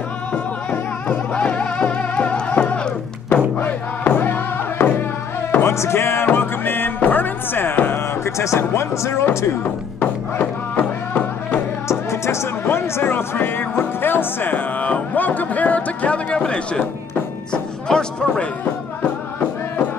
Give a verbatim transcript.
Once again, welcome in Vernon Sound, contestant one zero two. Contestant one zero three, Raquel Sound. Welcome here to Gathering of Nations Horse Parade.